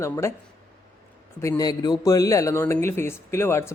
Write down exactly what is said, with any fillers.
നമ്മുടെ പിന്നെ ഗ്രൂപ്പുകളിൽ അല്ലെന്നുണ്ടെങ്കിൽ ഫേസ്ബുക്കിൽ വാട്സപ്പ്